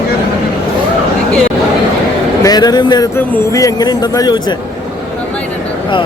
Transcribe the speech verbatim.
നേരനും നേരത്ത് മൂവി എങ്ങനെ ഉണ്ടെന്നാ ചോദിച്ചേ? ആ